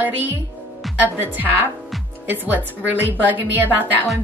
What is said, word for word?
of the top is what's really bugging me about that one.